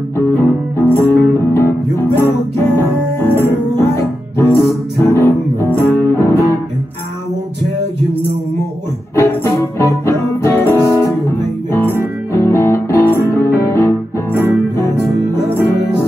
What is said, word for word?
You better get it right this time, and I won't tell you no more. That's what love does to you, baby. That's what love does